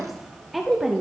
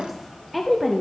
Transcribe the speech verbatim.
Everybody